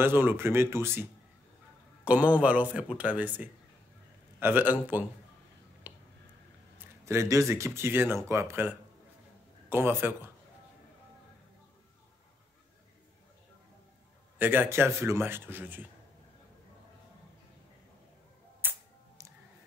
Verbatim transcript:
Même le premier tour-ci. Comment on va leur faire pour traverser? Avec un point. C'est les deux équipes qui viennent encore après là. Qu'on va faire quoi? Les gars, qui a vu le match d'aujourd'hui?